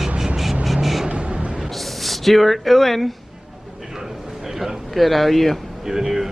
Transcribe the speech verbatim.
Stuart Owen. Hey Jordan, how you doing? Good, how are you? You the new